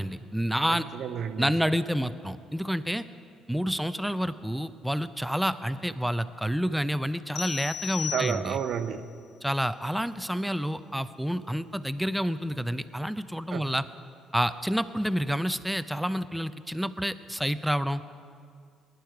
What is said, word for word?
అండి. నా ఖచ్చితంగా అండి. నన్నడిగితే మాత్రం. ఎందుకంటే మూడు సంవత్సరాల వరకు వాళ్ళు చాలా అంటే వాళ్ళ కళ్ళు గాని అవన్నీ చాలా లేతగా చాలా ఉంటాయండి. అవునండి. చాలా అలాంటి సమయాల్లో ఆ ఫోను అంత దగ్గరగా ఉంటుంది కదండీ! అలాంటివి చూడడం వల్ల ఆహ్, చిన్నప్పుండే మీరు గమనిస్తే చాలామంది పిల్లలకి చిన్నప్పుడే సైట్ రావడం